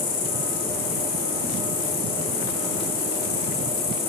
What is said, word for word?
(no speech)